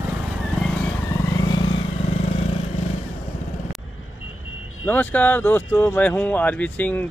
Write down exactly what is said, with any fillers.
नमस्कार दोस्तों, मैं हूं आरबी सिंह।